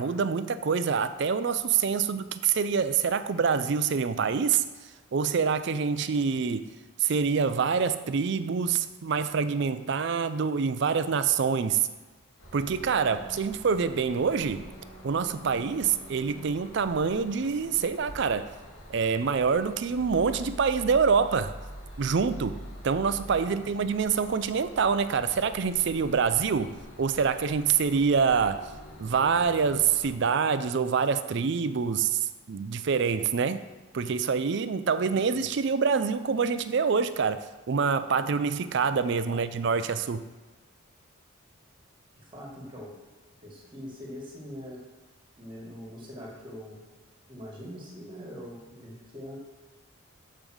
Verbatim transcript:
muda muita coisa, até o nosso senso do que, que seria. Será que o Brasil seria um país? Ou será que a gente seria várias tribos, mais fragmentado, em várias nações? Porque, cara, se a gente for ver bem hoje, o nosso país, ele tem um tamanho de, sei lá, cara, é maior do que um monte de país da Europa, junto. Então, o nosso país, ele tem uma dimensão continental, né, cara? Será que a gente seria o Brasil? Ou será que a gente seria várias cidades ou várias tribos diferentes, né? Porque isso aí talvez nem existiria o Brasil como a gente vê hoje, cara. Uma pátria unificada mesmo, né? De norte a sul. De fato, então, isso que seria assim, né? No, no cenário que eu imagino, assim, né? Eu acredito que